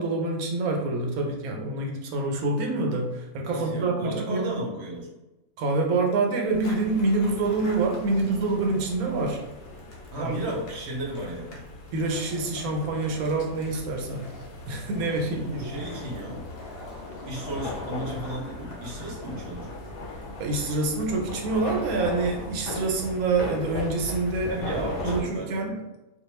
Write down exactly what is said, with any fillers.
Kalabalığın içinde alkol alıyor. Tabii ki yani ona gidip sarhoş ol demiyor da. Yani Nasıl kafasında ya? atmak Kahve için bardağına mı kullanıyor. koyuyorlar? Kahve bardağı değil ve bildiğin mini buzdolabı var. Mini buzdolabının içinde var. Ha bira şişeleri var ya. Bira şişesi, şampanya, şarap ne istersen. Ne vereyim? Bu şey için ya. İş sonrası kullanıcı falan değil mi? İş sırasında mı içiyorlar? Ya iş sırasında çok içmiyorlar da yani iş sırasında ya da öncesinde ya, çocukken